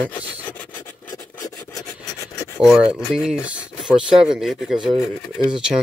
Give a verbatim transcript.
or at least for seventy, because there is a chance